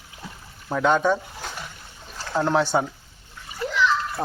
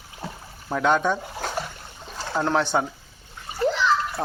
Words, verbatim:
my daughter and my son.